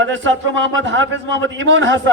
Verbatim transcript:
আমাদের ছাত্র মোহাম্মদ হাফেজ মোহাম্মদ ইমন হাসান।